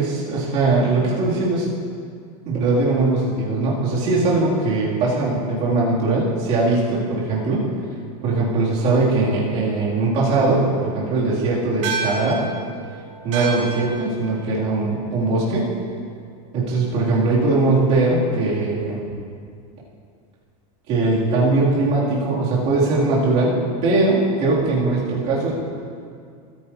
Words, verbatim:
Es, o sea, lo que estás diciendo es verdadero en ambos sentidos, ¿no? O sea, sí es algo que pasa de forma natural, se ha visto, por ejemplo. Por ejemplo, se sabe que en un pasado, por ejemplo, el desierto del Sahara no era un desierto, sino que era un, un bosque. Entonces, por ejemplo, ahí podemos ver que, que el cambio climático, o sea, puede ser natural, pero creo que en nuestro caso